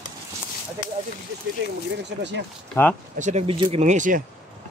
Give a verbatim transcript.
Aja aja video video magre sa siya. Ha? Asa dag video kay mangi siya.